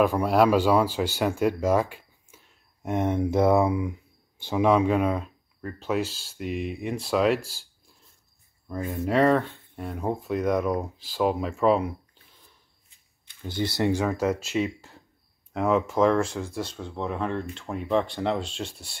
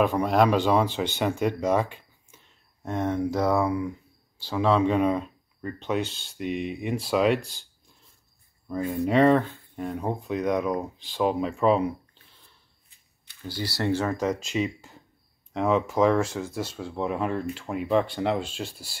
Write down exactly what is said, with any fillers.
from Amazon, so I sent it back. And um, so now I'm going to replace the insides right in there, and hopefully that'll solve my problem, because these things aren't that cheap. Now at Polaris, this was about one hundred twenty bucks, and that was just the